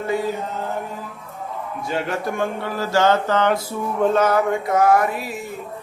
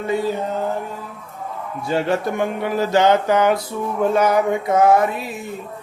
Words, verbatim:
जगत मंगल दाता शुभ लाभकारी